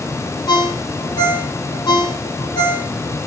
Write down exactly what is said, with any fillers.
(no speech)